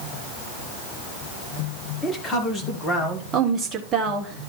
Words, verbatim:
It covers the ground. Oh, Mister Bell,